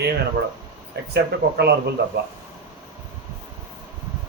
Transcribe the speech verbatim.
ఏం వినపడవు ఎక్సెప్ట్ కుక్కల అరుపులు తప్ప.